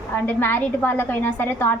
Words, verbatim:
and married వాళ్ళకైనా సరే third